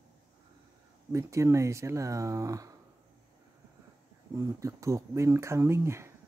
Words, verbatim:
Bên trên này sẽ là trực thuộc bên Khang Ninh này.